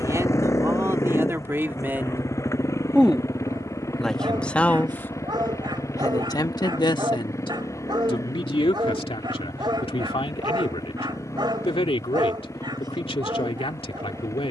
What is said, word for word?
and all the other brave men who, like himself, had attempted the ascent. The mediocre stature that we find any religion, the very great, the creatures gigantic like the whale.